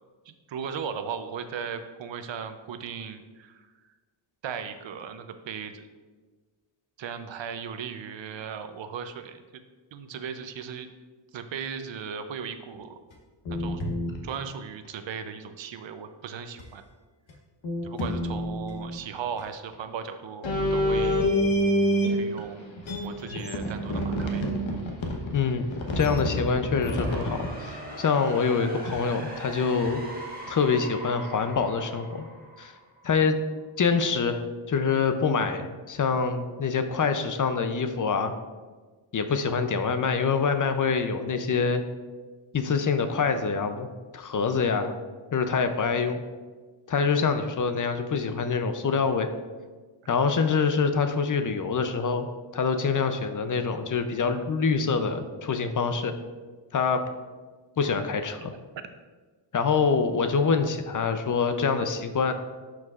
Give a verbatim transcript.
如果是我的话，我会在工位上固定带一个那个杯子，这样才有利于我喝水。就用纸杯子，其实纸杯子会有一股那种专属于纸杯的一种气味，我不是很喜欢。就不管是从喜好还是环保角度，我都会去用我自己单独的马克杯。嗯，这样的习惯确实是很好。像我有一个朋友，他就特别喜欢环保的生活，他也坚持就是不买像那些快时尚的衣服啊，也不喜欢点外卖，因为外卖会有那些一次性的筷子呀、盒子呀，就是他也不爱用。他就像你说的那样，就不喜欢那种塑料味。然后甚至是他出去旅游的时候，他都尽量选择那种就是比较绿色的出行方式，他不喜欢开车。然后我就问起他说，这样的习惯